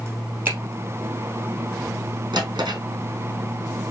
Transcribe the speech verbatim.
(no speech)